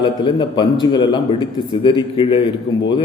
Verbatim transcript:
காலத்தில் இந்த பஞ்சுகள் எல்லாம் வெடித்து சிதறி கீழே இருக்கும்போது